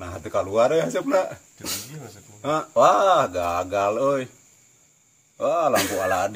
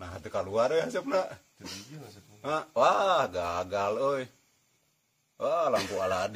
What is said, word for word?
Nah itu keluar ya asapna. Wah gagal euy. Wah lampu Aladin.